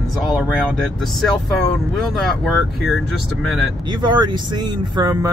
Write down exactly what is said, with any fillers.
all around it. The cell phone will not work here in just a minute. You've already seen from uh,